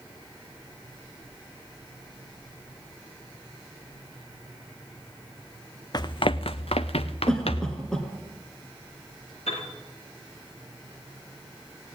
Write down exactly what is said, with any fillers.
(no speech)